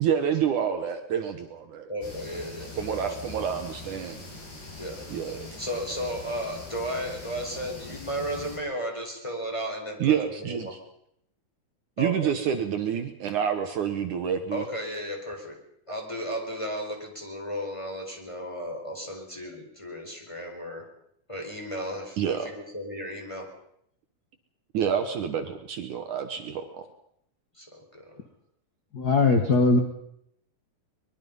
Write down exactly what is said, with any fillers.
Yeah, they do all that. They're gonna do all that. Okay. From what I from what I understand. Yeah. Yeah. So so uh, do I do I send you my resume or I just fill it out and then? Yes. Yeah, you okay. can just send it to me and I'll refer you directly. Okay. Yeah. Yeah. Perfect. I'll do I'll do that. I'll look into the role and I'll let you know. Uh, I'll send it to you through Instagram or, or email. If, yeah. if you can send me your email. Yeah, I'll send it back to you on I G. Hold on. So good. Well, all right, fellas.